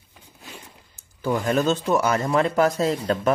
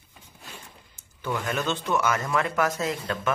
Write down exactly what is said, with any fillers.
तो हेलो दोस्तों, आज हमारे पास है एक डब्बा